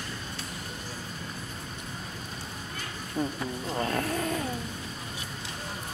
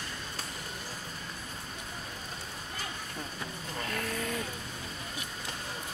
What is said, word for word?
Mm-hmm.